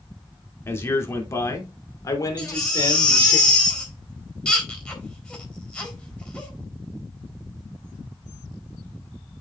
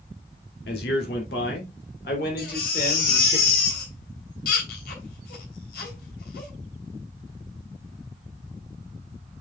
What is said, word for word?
As years went by, I went into sin and sh-